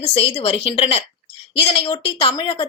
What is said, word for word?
செய்து வருகின்றனர். இதனையொட்டி தமிழகத்தில்